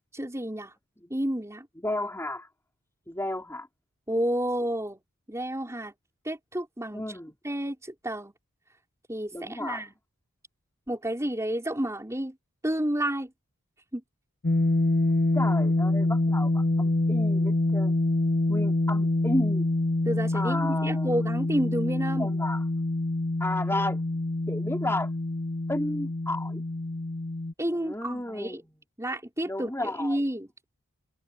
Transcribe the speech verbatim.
Chữ gì nhỉ? Im lặng. Gieo hạt. Gieo hạt. Ồ, gieo hạt kết thúc bằng ừ. chữ T, chữ tờ thì Đúng sẽ rồi. là một cái gì đấy rộng mở đi, tương lai. Trời ơi, bắt đầu bằng âm y hết trơn, nguyên âm y. Từ giờ trở đi à, sẽ cố gắng tìm từ nguyên âm. À rồi, chị biết rồi. In ỏi. In ỏi. Lại tiếp Đúng tục chữ y.